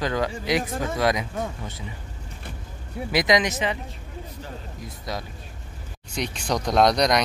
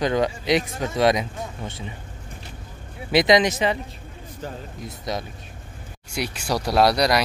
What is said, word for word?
Eksport variant mashina. Metan nechtalik? yuz talik. ikki sotiladi.